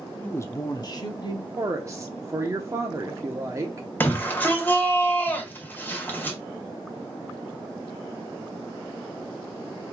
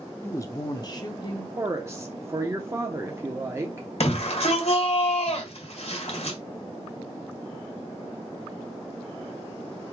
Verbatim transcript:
He was born to shoot you, or for your father, if you like. Two more!